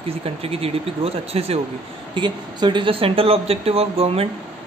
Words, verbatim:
किसी कंट्री की GDP growth अच्छे से होगी, ठीक है। So it is the central objective of government